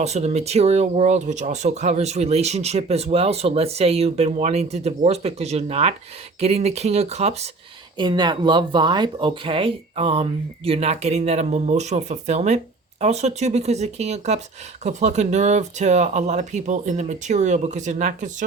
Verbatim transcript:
Also the material world, which also covers relationship as well. So let's say you've been wanting to divorce because you're not getting the King of Cups in that love vibe, okay? Um, you're not getting that emotional fulfillment. Also, too, because the King of Cups could pluck a nerve to a lot of people in the material because they're not concerned